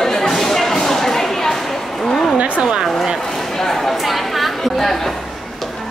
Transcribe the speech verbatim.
อืมนักสว่างเลยอ่ะ